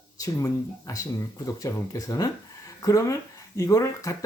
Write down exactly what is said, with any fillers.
질문하신 구독자분께서는 그러면 이거를 갖다